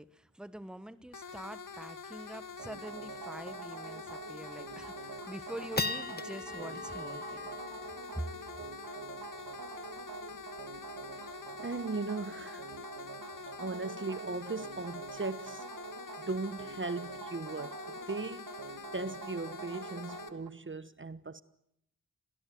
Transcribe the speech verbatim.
But the moment you start packing up, suddenly five emails appear like before you leave, just one small thing. And you know, honestly, office objects don't help you work. They test your patience, postures, and perspective.